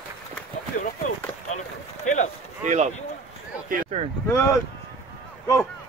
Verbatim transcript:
Kill us. Kill us. Okay, turn. Good. Go.